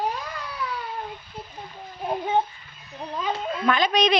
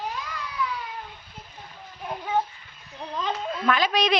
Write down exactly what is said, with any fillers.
மழை பெய்யுது.